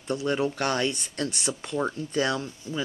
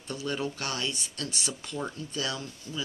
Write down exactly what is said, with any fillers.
the little guys and supporting them when